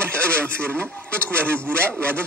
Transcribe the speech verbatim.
marka aan fiirno dadku waa reegura waa